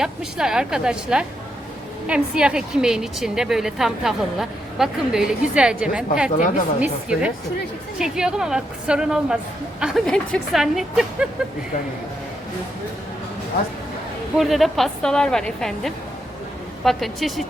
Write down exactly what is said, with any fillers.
Yapmışlar arkadaşlar. Hem siyah ekmeğin içinde böyle tam tahıllı. Bakın böyle güzelce hemen tertemiz mis gibi. Çekiyorum ama sorun olmaz. Ben Türk zannettim. Burada da pastalar var efendim. Bakın çeşit